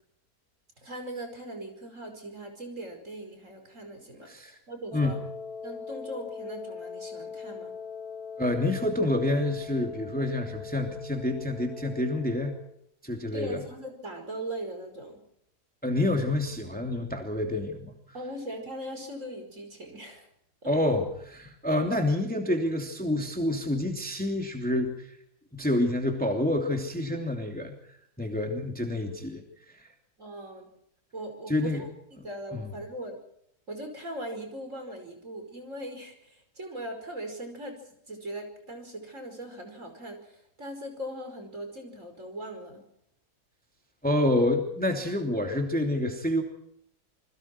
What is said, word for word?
看那个《泰坦尼克号》其他经典的电影，你还有看那些吗？或者说嗯，像动作片那种啊，你喜欢看吗？呃，您说动作片是比如说像什么像像碟像碟像碟中谍就这类对，的，像是打斗类的那种。呃，您有什么喜欢的那种打斗类电影吗？哦，我喜欢看那个《速度与激情》。哦，呃，那您一定对这个速速速激七是不是最有印象？就保罗沃克牺牲的那个那个就那一集，嗯，我我不太就是那个，记得了，我反嗯。正我我就看完一部忘了一部，因为就没有特别深刻，只只觉得当时看的时候很好看，但是过后很多镜头都忘了。哦，那其实我是对那个 C U